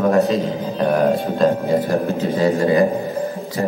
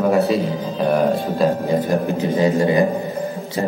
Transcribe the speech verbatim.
Terima kasih uh, sudah menyaksikan video saya dulu ya.